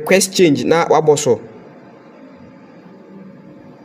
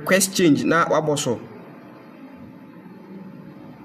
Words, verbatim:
request change na waboso